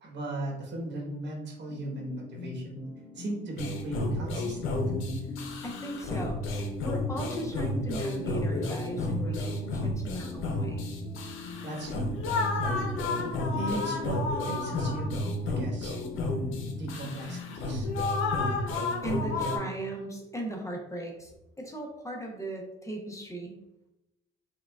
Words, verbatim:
but the fundamental human motivation seemed to be pretty consistent. I think so. We're all just trying to navigate our lives and relationships in our own way. That's true. It's what makes us human, I guess. The complexities. And the triumphs and the heartbreaks, it's all part of the tapestry.